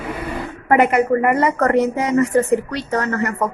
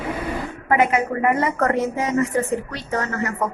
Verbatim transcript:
Para calcular la corriente de nuestro circuito, nos enfocamos